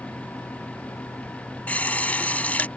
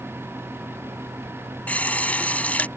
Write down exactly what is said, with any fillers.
(no speech)